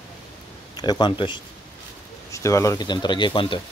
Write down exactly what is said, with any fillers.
¿Eh, cuánto es? Este valor que te entregué, ¿cuánto es?